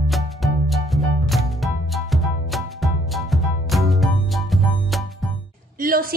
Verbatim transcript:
Los